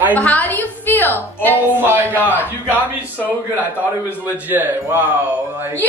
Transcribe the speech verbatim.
I, how do you feel? Oh my god, you got me so good. I thought it was legit. Wow. Like. You